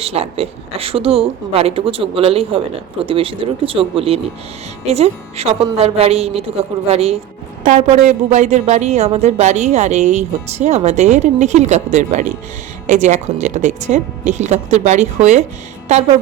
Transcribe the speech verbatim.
লাগবে। আর শুধু বাড়িটুকু চোখ বোলালেই হবে না, প্রতিবেশীদেরও একটু চোখ বুলিয়ে নিই। এই যে স্বপনদার বাড়ি, নিতু কাকুর বাড়ি, তারপরে বুবাইদের বাড়ি, আমাদের বাড়ি, আর এই হচ্ছে আমাদের নিখিল কাকুদের বাড়ি। এই যে এখন যেটা দেখছেন নিখিল কাকুদের বাড়ি হয়ে তারপর